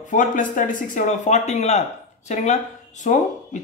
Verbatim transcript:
four plus thirty-six எவ்வளவு fourteen ங்களா சரிங்களா? so